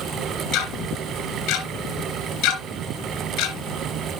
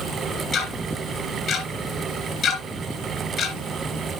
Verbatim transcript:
(no speech)